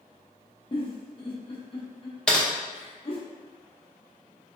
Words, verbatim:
(no speech)